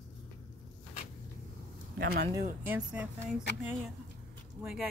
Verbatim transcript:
Got my new incense things in here. We got